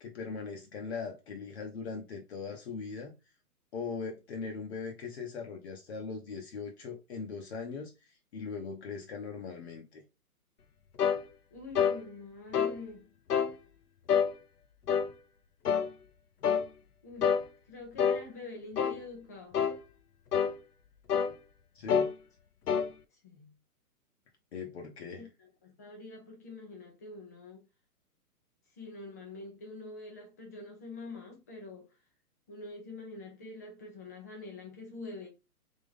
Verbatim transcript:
que permanezca en la edad que elijas durante toda su vida, o eh, tener un bebé que se desarrolle hasta los dieciocho en dos años y luego crezca normalmente? Uy, madre. Uy, creo que era el bebé lindo y educado. ¿Sí? Sí. Eh, ¿por qué? Hasta ahorita, porque imagínate uno, si normalmente uno ve las, pues yo no soy mamá, pero uno dice, imagínate, las personas anhelan que su bebé